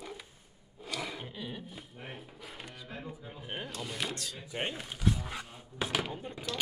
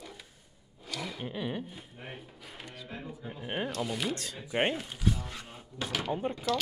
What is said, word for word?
Nee, allemaal niet. Oké. Okay. De andere kant.